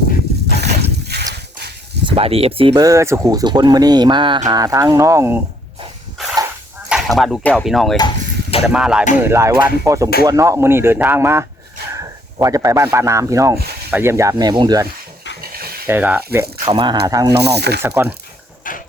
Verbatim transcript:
สบายดี เอฟ ซี เบอร์สุขุสุคนมื้อนี้มาหาทางน้องทางบ้านดูแก้วพี่น้องเอ้ยบ่ได้มาหลายมื้อหลายวันพอสมควรเนาะมื้อนี้เดินทางมาว่าจะไปบ้านปาน้ำพี่น้องไปเยี่ยมญาติแม่วงเดือนแต่ก็แวะเข้ามาหาทางน้องๆเพิ่นซะก่อน